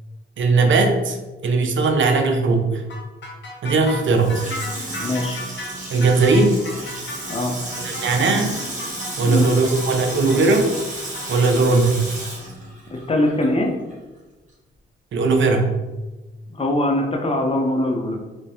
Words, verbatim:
النبات اللي بيستخدم لعلاج الحروق. اديلك اختيارات: ماشي. الجنزبيل، اه النعناع، ولا ولا الألوفيرا، ولا القرنفل؟ التالت كان ايه؟ الألوفيرا. هو نتكل على الله ونقول الأولى.